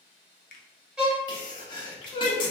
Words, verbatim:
(no speech)